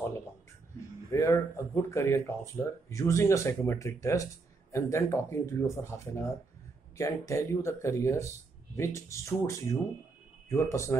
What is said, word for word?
all about, mm-hmm. where a good career counselor using a psychometric test and then talking to you for half an hour can tell you the careers which suits you, your personality.